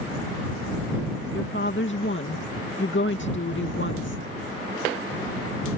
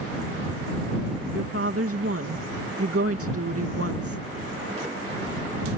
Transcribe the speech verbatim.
Your Father's one. You're going to do what He wants.